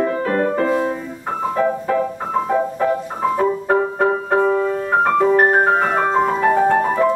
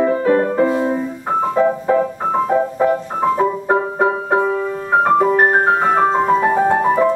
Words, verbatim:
(no speech)